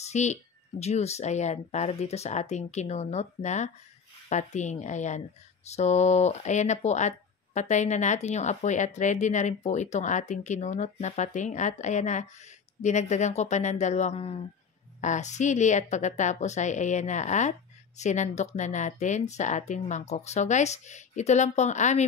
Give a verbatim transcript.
si juice, ayan, para dito sa ating kinunot na pating, ayan. So, ayan na po at patay na natin yung apoy at ready na rin po itong ating kinunot na pating at ayan na, dinagdagan ko pa ng dalawang uh, sili at pagkatapos ay ayan na at sinandok na natin sa ating mangkok. So guys, ito lang po ang aming